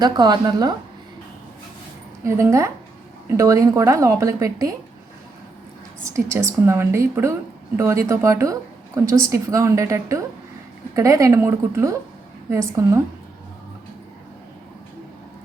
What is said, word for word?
ఇంకా కార్నర్లో ఈ విధంగా డోరీని కూడా లోపలికి పెట్టి స్టిచ్ చేసుకుందామండి. ఇప్పుడు డోరీతో పాటు కొంచెం స్టిఫ్గా ఉండేటట్టు ఇక్కడే రెండు మూడు కుట్లు వేసుకుందాం.